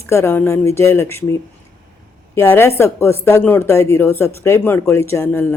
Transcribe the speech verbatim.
ನಮಸ್ಕಾರ, ನಾನು ವಿಜಯಲಕ್ಷ್ಮಿ. ಯಾರ್ಯಾರು ಸಬ್ ಹೊಸ್ದಾಗಿ ನೋಡ್ತಾ ಇದ್ದೀರೋ ಸಬ್ಸ್ಕ್ರೈಬ್ ಮಾಡ್ಕೊಳ್ಳಿ ಚಾನಲ್ನ.